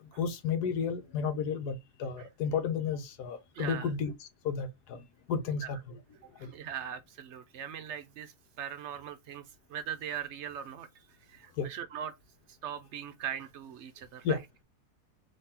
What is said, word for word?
ghosts may be real, may not be real, but uh, the important thing is uh, to do Yeah. good deeds so that uh, good things happen. Right? Yeah, absolutely. I mean, like these paranormal things, whether they are real or not, Yeah, we should not stop being kind to each other, yeah, right?